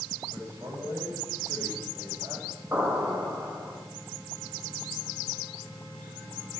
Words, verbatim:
But it's normally to be a pass.